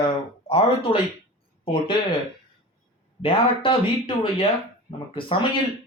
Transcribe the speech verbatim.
ஆழ்துளை போட்டு டைரக்டா வீட்டுடைய நமக்கு சமையல்